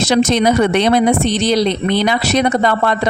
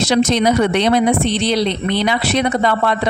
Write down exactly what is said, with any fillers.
ചെയ്യുന്ന ഹൃദയം എന്ന സീരിയലിലെ മീനാക്ഷി എന്ന കഥാപാത്രം